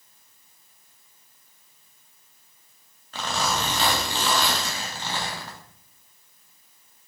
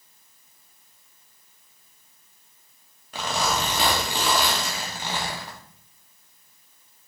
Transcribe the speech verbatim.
(no speech)